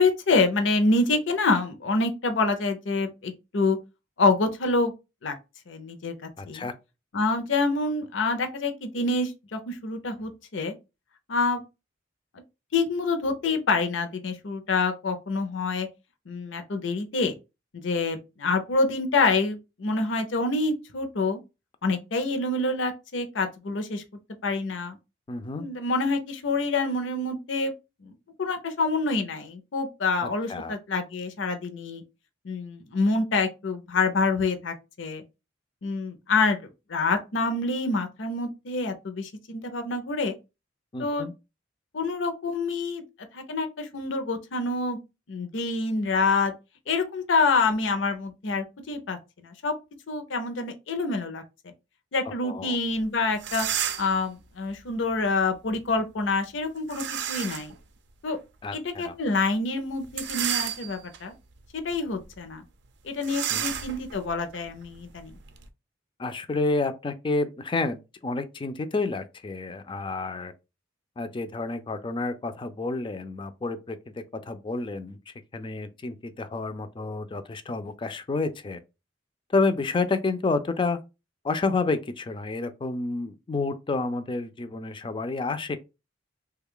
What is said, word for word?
হয়েছে মানে নিজেকে না অনেকটা বলা যায় যে একটু অগোছালো লাগছে নিজের কাছেই। আচ্ছা। আ যেমন আ দেখা যায় কি দিনের যখন শুরুটা হচ্ছে, আ আ ঠিকমতো ধরতেই পারি না দিনের শুরুটা কখনো হয় উম এত দেরিতে যে আর পুরো দিনটাই মনে হয় যে অনেক ছোট, অনেকটাই এলোমেলো লাগছে, কাজগুলো শেষ করতে পারি না। হু, হু। উম মনে হয় কি শরীর আর মনের মধ্যে উম কোনো একটা সমন্বয়ই নাই। খুব আ আচ্ছা। অলসতা লাগে সারাদিনই। উম মনটা একটু ভার, ভার হয়ে থাকছে। উম আর রাত নামলেই মাথার মধ্যে এত বেশি চিন্তাভাবনা ঘোরে, হু, তো হু। কোনো রকমই আ থাকে না একটা সুন্দর গোছানো উম দিন, রাত এরকমটা আমি আমার মধ্যে আর খুঁজেই পাচ্ছি না। সবকিছু কেমন যেন এলোমেলো লাগছে। যে একটা ওহহো! রুটিন বা একটা আ আ সুন্দর আ পরিকল্পনা সেরকম কোনো কিছুই নাই। তো এটাকে আচ্ছা। একটা লাইনের মধ্যে যে নিয়ে আসার ব্যাপারটা, সেটাই হচ্ছে না। এটা নিয়ে হুম। খুবই চিন্তিত বলা যায় আমি ইদানিং। আসলে আপনাকে হ্যাঁ, অনেক চিন্তিতই লাগছে। আর আ যে ধরনের ঘটনার কথা বললেন বা পরিপ্রেক্ষিতের কথা বললেন, সেখানে চিন্তিত হওয়ার মতো যথেষ্ট অবকাশ রয়েছে। তবে বিষয়টা কিন্তু অতটা অস্বাভাবিক কিছু নয়। এরকম মুহূর্ত আমাদের জীবনে সবারই আসে।